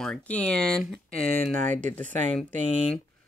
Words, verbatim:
again, and I did the same thing